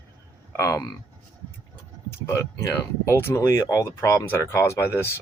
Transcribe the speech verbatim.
Um, but, you know, ultimately all the problems that are caused by this